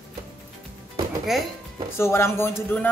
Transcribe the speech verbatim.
Okay, so what I'm going to do now,